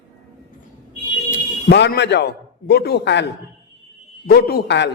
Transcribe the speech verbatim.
बाहर में जाओ, go to hell, go to hell.